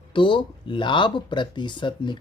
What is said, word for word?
तो लाभ प्रतिशत